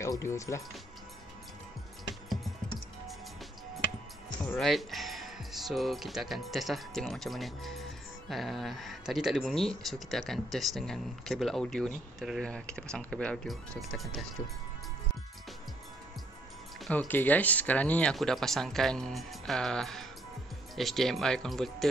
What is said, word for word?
audio itulah. Alright, so kita akan test lah, tengok macam mana. Uh, tadi tak ada bunyi, so kita akan test dengan kabel audio ni. Ter, kita pasang kabel audio, so kita akan test tu. Ok guys, sekarang ni aku dah pasangkan uh, H D M I converter